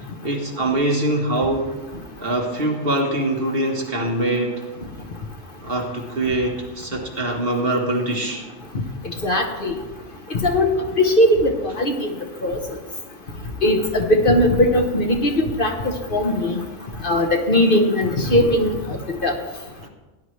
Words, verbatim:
It's amazing how a few quality ingredients can made or to create such a memorable dish. Exactly. It's about appreciating the quality in the process. It's a become a bit of meditative practice for me, uh, the kneading and the shaping of the dough.